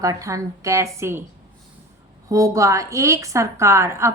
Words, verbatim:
गठन कैसे होगा? एक सरकार